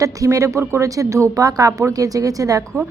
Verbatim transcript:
একটা থিমের ওপর করেছে ধোপা কাপড় কেচে গেছে দেখো।